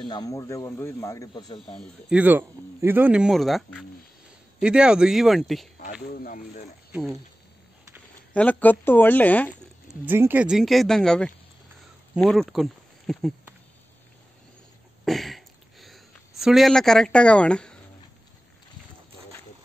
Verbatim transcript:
ನಮ್ಮೂರದೇ ಒಂದು ಇದು ಮಾಗಡಿ ಪರ್ಸಲ್ ತಗೊಂಡಿದ್ದೆ. ಇದು ಇದು ನಿಮ್ಮೂರ್ದಾ? ಇದ್ಯಾವುದು ಈ ಒಂಟಿ? ಅದು ನಮ್ದೇನೆ. ಹ್ಞೂ ಎಲ್ಲ ಕತ್ತು ಒಳ್ಳೆ ಜಿಂಕೆ ಜಿಂಕೆ ಇದ್ದಂಗೆ ಅವೇ ಮೂರು ಉಟ್ಕೊಂಡು. ಸುಳಿ ಎಲ್ಲ ಕರೆಕ್ಟಾಗಿ ಅವಣ?